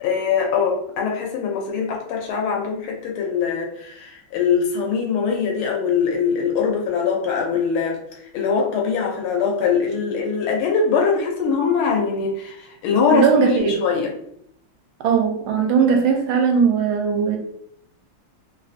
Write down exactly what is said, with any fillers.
اه آه، انا بحس ان المصريين اكتر شعب عندهم حته ال- الصميميه دي، او ال- ال- القرب في العلاقه، او ال- اللي هو الطبيعه في العلاقه. ال- ال- الاجانب بره بحس ان هم يعني اللي هو عندهم رسميين جفاف. شويه. اه عندهم جفاف فعلا و...